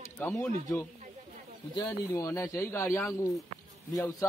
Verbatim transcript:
Kamu ni jo. Ujani ni wana shai gari yangu ni ya